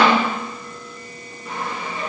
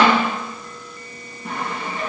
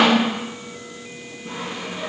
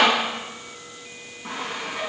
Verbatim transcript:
(no speech)